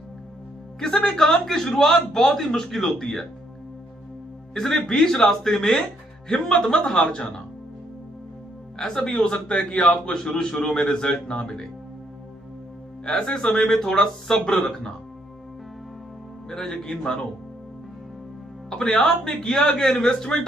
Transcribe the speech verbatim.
किसी भी काम की शुरुआत बहुत ही मुश्किल होती है, इसलिए बीच रास्ते में हिम्मत मत हार जाना। ऐसा भी हो सकता है कि आपको शुरू शुरू में रिजल्ट ना मिले, ऐसे समय में थोड़ा सब्र रखना। मेरा यकीन मानो, अपने आप में किया गया इन्वेस्टमेंट